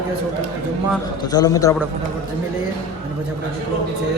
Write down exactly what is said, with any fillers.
તો ચાલો મિત્રો આપણે ફટાફટ જમી લઈએ અને પછી આપણે નીકળવાનું છે